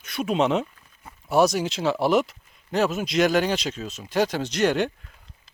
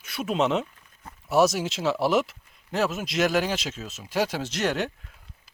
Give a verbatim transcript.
şu dumanı ağzının içine alıp ne yapıyorsun? Ciğerlerine çekiyorsun. Tertemiz ciğeri